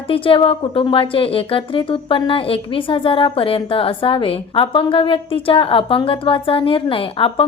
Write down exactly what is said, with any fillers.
व्यक्तीचे व कुटुंबाचे एकत्रित उत्पन्न एकवीस हजारापर्यंत असावे. अपंग व्यक्तीच्या अपंगत्वाचा निर्णय अपंग